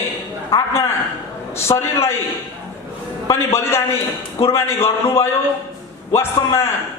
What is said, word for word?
आफ्ना शरीरलाई पनि बलिदानी कुर्बानी गर्नुभयो। वास्तवमा